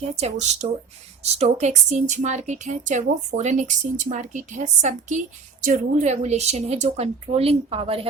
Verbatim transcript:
market है, चाहे वो स्टॉक स्टॉक एक्सचेंज मार्केट है, चाहे वो फॉरेन एक्सचेंज मार्केट है, सबकी जो रूल रेगुलेशन है, जो कंट्रोलिंग पावर है,